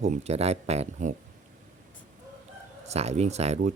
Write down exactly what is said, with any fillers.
ผมจะได้แปดหกสายวิ่งสายรูด